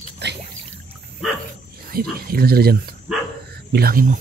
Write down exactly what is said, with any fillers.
Ay, ilan sila dyan? Bilangin mo.